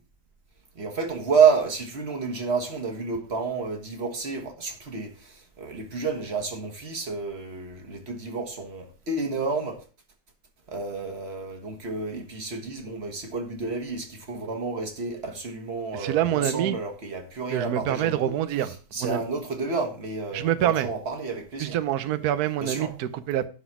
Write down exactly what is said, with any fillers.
Et en fait, on voit, si tu veux, nous, on est une génération, on a vu nos parents euh, divorcer, enfin, surtout les, euh, les plus jeunes, la génération de mon fils, euh, les taux de divorce sont énormes. Euh, donc, euh, et puis ils se disent, bon, bah, c'est quoi le but de la vie? Est-ce qu'il faut vraiment rester absolument Et c'est là, euh, mon ensemble ami, alors qu'il n'y a plus que rien je à me permets de partager? rebondir. C'est Mon un ami. autre débat, mais Je euh, on me pourra permets. toujours en parler avec plaisir. Justement, je me permets, mon Bien ami, de sûr. te couper la